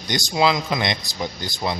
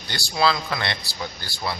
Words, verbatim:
This one connects, but this one